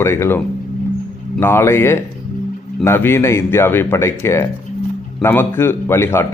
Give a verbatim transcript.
முறைகளும் நாளைய நவீன இந்தியாவை படைக்க நமக்கு வழிகாட்ட